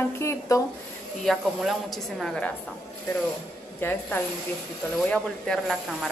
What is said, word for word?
blanquito y acumula muchísima grasa, pero ya está limpiecito. Le voy a voltear la cámara.